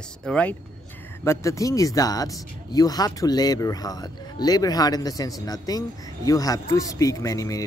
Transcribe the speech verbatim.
Alright? But the thing is that you have to labor hard. Labor hard in the sense nothing. You have to speak many, many